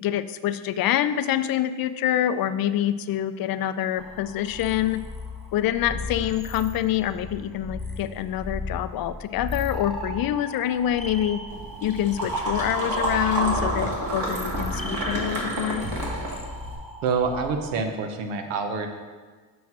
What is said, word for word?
get it switched again potentially in the future, or maybe to get another position within that same company, or maybe even like get another job altogether? Or for you, is there any way maybe you can switch your hours around so that both of you can see each other a little bit more? So I would say, unfortunately, my hour